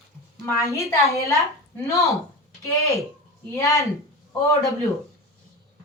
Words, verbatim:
माहित आहेला नो के N O W